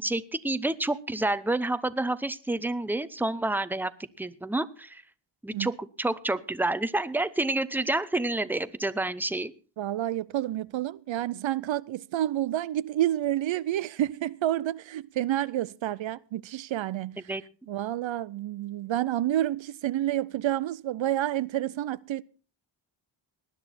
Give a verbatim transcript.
çektik iii, ve çok güzel. Böyle hava da hafif serindi. Sonbaharda yaptık biz bunu. Bir Hıı. çok, çok, çok güzeldi. Sen gel, seni götüreceğim, seninle de yapacağız aynı şeyi. Vallahi yapalım, yapalım. Yani sen kalk İstanbul'dan git İzmirli'ye bir orada fener göster ya. Müthiş yani. Evet. Vallahi b ben anlıyorum ki seninle yapacağımız ba bayağı enteresan aktivit